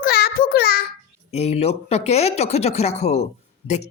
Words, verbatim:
ফুকলা ফুকলা। এই লোকটাকে চোখে চোখে রাখো। দেখ